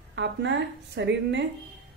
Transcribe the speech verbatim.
આપના શરીરને